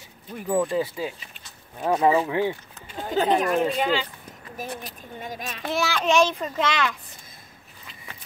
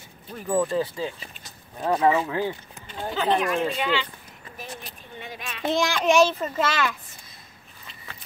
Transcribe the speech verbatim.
We go with that stick. No, not over here. Oh, you got, got, got, got, got another bass. You're not ready for grass.